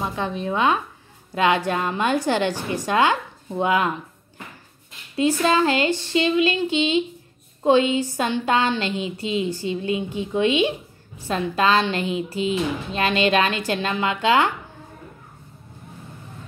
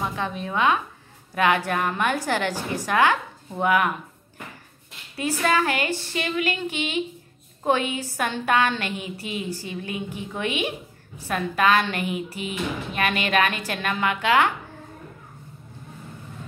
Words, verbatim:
का विवाह राजा मलचरज के साथ हुआ। तीसरा है शिवलिंग की कोई संतान नहीं थी। शिवलिंग की कोई संतान नहीं थी, यानी रानी चेन्नम्मा का